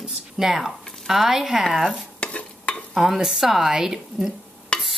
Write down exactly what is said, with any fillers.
Now, I have on the side